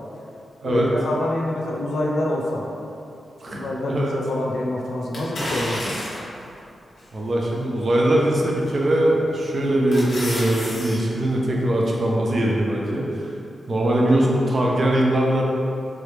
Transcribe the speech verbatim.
Evet. Mesela bana yine mesela uzaylılar olsa, uzaylılar evet. Mesela falan Game of Thrones'u nasıl bir şey olur? Vallahi şimdi uzaylılar ise bir kere şöyle bir değişikliğin de tekrar açıklanması gerekiyor bence. Normalde biliyorsun bu Targaryenlarla